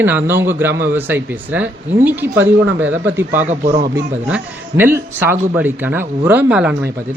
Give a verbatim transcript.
நான் தான் உங்கள் கிராம விவசாயி பேசுகிறேன். இன்னைக்கு பதிவு நம்ம எதை பற்றி பார்க்க போகிறோம் அப்படின்னு பார்த்தீங்கன்னா நெல் சாகுபடிக்கான உர மேலாண்மை பற்றி